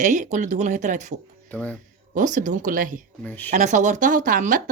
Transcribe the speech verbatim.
دقايق كل الدهون اهي طلعت فوق. تمام. بص الدهون كلها اهي. ماشي. انا صورتها وتعمدت